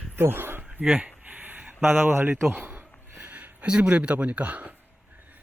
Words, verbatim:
또 이게 나다고 달리 또 해질무렵이다 보니까